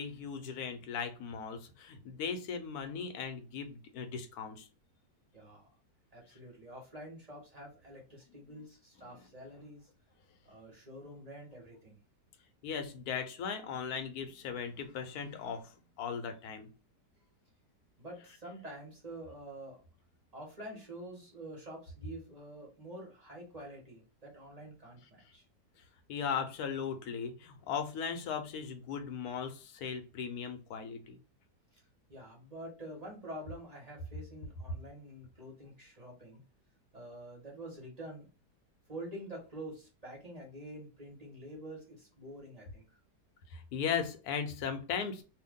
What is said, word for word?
huge rent like malls. They save money and give uh, discounts. Yeah, absolutely. Offline shops have electricity bills, staff salaries, uh, showroom rent, everything. Yes, that's why online gives seventy percent off all the time. But sometimes uh, uh, offline shows uh, shops give uh, more high quality that online can't match. Yeah, absolutely. Offline shops is good, malls sell premium quality. Yeah, but uh, one problem I have faced in online clothing shopping, uh, that was return, folding the clothes, packing again, printing labels. It's boring, I think. Yes, and sometimes